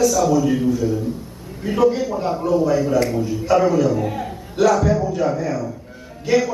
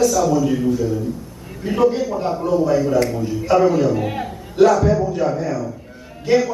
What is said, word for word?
ça, mon Dieu, nous fait. Plutôt que contact l'homme, on va y contact, mon Dieu. Avec mon amour. La paix, mon Dieu, amen.